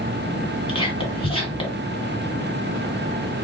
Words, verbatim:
Candle, candle.